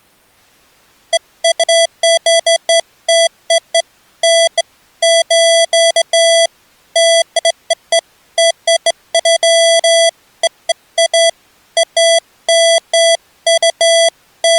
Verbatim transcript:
(no speech)